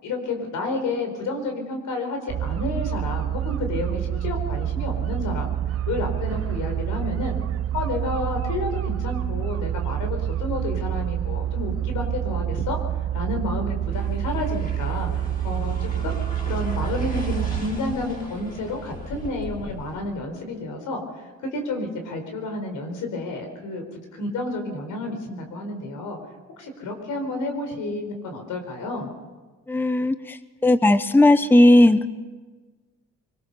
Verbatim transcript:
이렇게 부 나에게 부정적인 평가를 하지 않을 사람 혹은 그 내용에 심지어 관심이 없는 사람을 앞에 놓고 이야기를 하면은 어 내가 틀려도 괜찮고 내가 말을 뭐 더듬어도 이 사람이 뭐 '좀 웃기밖에 더 하겠어?'라는 마음의 부담이 사라지니까 어 쪼끔 그런 마음에 생기는 긴장감이 건재로 같은 내용을 말하는 연습이 되어서 그게 좀 이제 발표를 하는 연습에 그 부 긍정적인 영향을 미친다고 하는데요. 혹시 그렇게 한번 해 보시는 건 어떨까요? 음. 그 말씀하신